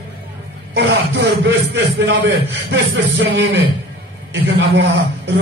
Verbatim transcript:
Orang tu bes bes benabe bes bes jam ni me ikan abu